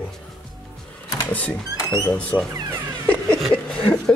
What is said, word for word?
Let's see. How's that suck?